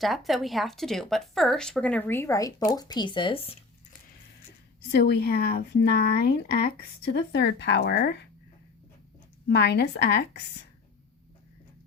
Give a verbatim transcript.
step that we have to do. But first, we're going to rewrite both pieces. So we have nine x to the third power minus x